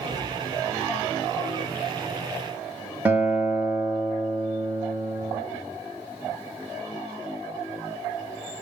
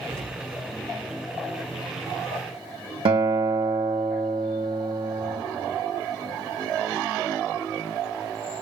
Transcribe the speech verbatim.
(no speech)